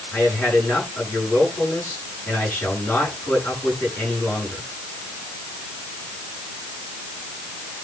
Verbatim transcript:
I have had enough of your willfulness, and I shall not put up with it any longer.